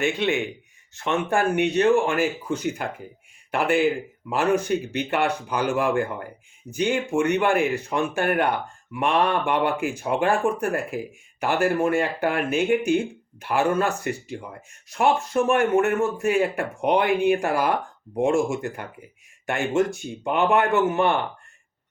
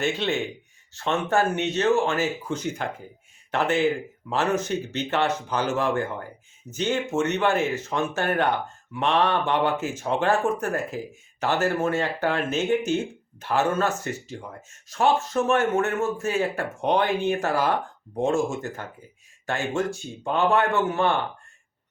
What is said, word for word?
দেখলে সন্তান নিজেও অনেক খুশি থাকে, তাদের মানসিক বিকাশ ভালোভাবে হয়। যে পরিবারের সন্তানেরা মা বাবাকে ঝগড়া করতে দেখে তাদের মনে একটা নেগেটিভ ধারণা সৃষ্টি হয়, সব সময় মনের মধ্যে একটা ভয় নিয়ে তারা বড় হতে থাকে। তাই বলছি, বাবা এবং মা